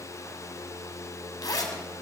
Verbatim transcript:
(no speech)